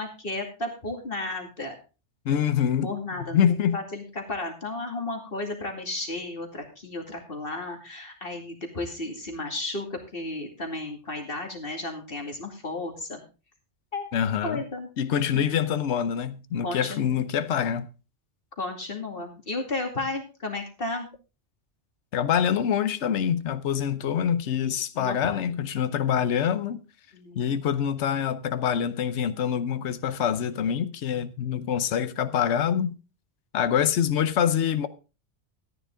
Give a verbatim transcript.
quieta por nada. Uhum. Por nada, não tem fato ele ficar parado. Então arruma uma coisa para mexer, outra aqui, outra acolá, aí depois se, se machuca, porque também com a idade, né, já não tem a mesma força. Aham. Coisa. E continua inventando moda, né? Não quer, Continua. não quer parar. Continua. E o teu pai, como é que tá? Trabalhando um monte também. Aposentou, mas não quis parar, né? Aham. Continua trabalhando. E aí, quando não tá trabalhando, tá inventando alguma coisa para fazer também, porque não consegue ficar parado. Agora cismou de fazer